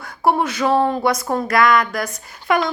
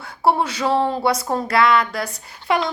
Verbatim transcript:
como jongo, as congadas, falando